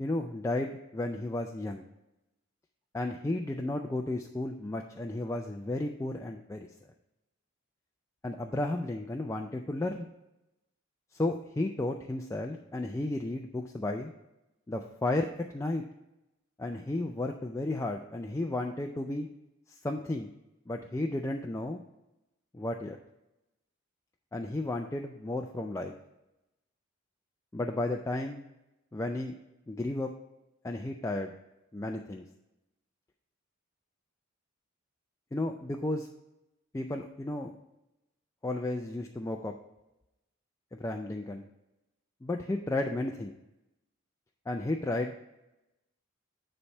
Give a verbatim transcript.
you know died when he was young, and he did not go to school much, and he was very poor and very sad. And Abraham Lincoln wanted to learn, so he taught himself, and he read books by the fire at night, and he worked very hard, and he wanted to be something, but he didn't know what yet, and he wanted more from life. But by the time when he grew up, and he tired many things, you know because people you know always used to mock up Abraham Lincoln, but he tried many things, and he tried